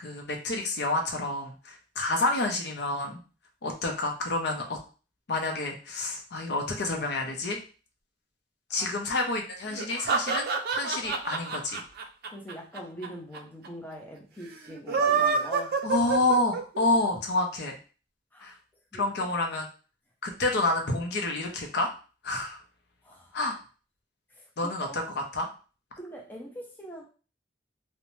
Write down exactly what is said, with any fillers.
그 매트릭스 영화처럼 가상현실이면 어떨까? 그러면 어, 만약에 아 이걸 어떻게 설명해야 되지? 지금 살고 있는 현실이 사실은 현실이 아닌 거지. 그래서 약간 우리는 뭐 누군가의 엔피씨고 이런 거. 어, 어, 정확해. 그런 경우라면 그때도 나는 봉기를 일으킬까? 너는 어떨 것 같아? 근데 엔피씨는